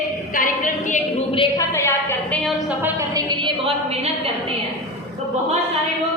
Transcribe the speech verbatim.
कार्यक्रम की एक रूपरेखा तैयार करते हैं और सफल करने के लिए बहुत मेहनत करते हैं। तो बहुत सारे लोग